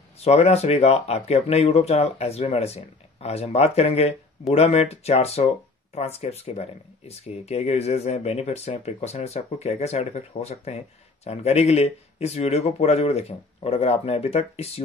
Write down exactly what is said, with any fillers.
स्वागत है सभी का आपके अपने यूट्यूब चैनल एसबी मेडिसिन में। आज हम बात करेंगे बूढ़ामेट चार सौ ट्रांसकेप्स के बारे में। इसके क्या क्या यूजेस हैं, बेनिफिट्स हैं, प्रिकॉशनरी से आपको क्या क्या साइड इफेक्ट हो सकते हैं। जानकारी के लिए इस वीडियो को पूरा जरूर देखें। और अगर आपने अभी तक इस